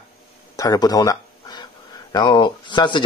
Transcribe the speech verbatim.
它是不通的。然后三四九